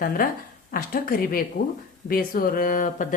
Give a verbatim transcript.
ತಂದ್ರ ಅಷ್ಟ ಕರಿಬೇಕು. ಬೇಸೋರ ಪದ್ಧತಿ